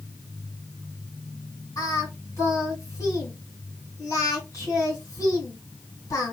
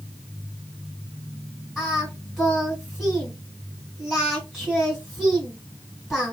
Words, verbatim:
Apelsine, la cuisine, pas